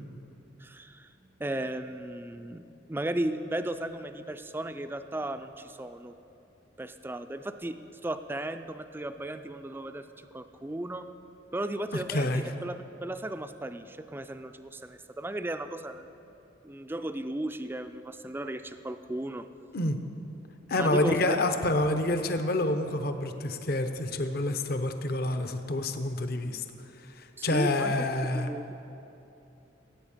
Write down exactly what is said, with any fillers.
ehm, magari vedo sagome di persone che in realtà non ci sono per strada, infatti sto attento, metto gli abbaglianti quando devo vedere se c'è qualcuno, però tipo okay. e quella, quella sagoma sparisce, è come se non ci fosse mai stata, magari è una cosa, un gioco di luci che mi fa sembrare che c'è qualcuno. Mm. Eh, ma, ma vedi che, aspetta, ma vedi che il cervello comunque fa brutti scherzi, il cervello è stra particolare sotto questo punto di vista. Cioè,